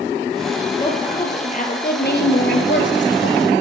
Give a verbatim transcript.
Local health is now of mainly more importance.